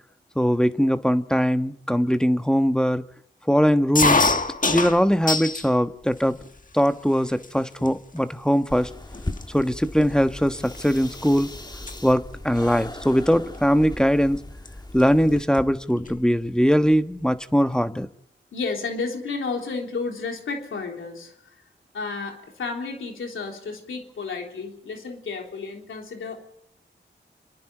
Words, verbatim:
So, waking up on time, completing homework, following rules, these are all the habits uh, that are taught to us at first home, but home first. So, discipline helps us succeed in school, work, and life. So, without family guidance, learning these habits would be really much more harder. Yes, and discipline also includes respect for elders. Uh, family teaches us to speak politely, listen carefully, and consider